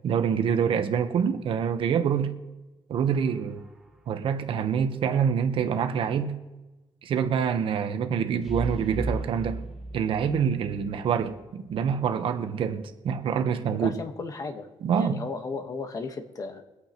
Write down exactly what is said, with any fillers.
دوري انجليزي ودوري اسباني كله. آه، جاب رودري. رودري وراك اهميه فعلا ان انت يبقى معاك لعيب. سيبك بقى ان سيبك من اللي بيجيب جوان واللي بيدافع والكلام ده. اللعيب ال- المحوري ده محور الارض بجد، محور الارض مش بيعرف موجود. يعمل كل حاجة، اه. يعني هو هو هو خليفة